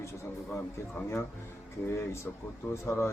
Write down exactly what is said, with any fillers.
조상들과 함께 광야 교회에 있었고 또 살아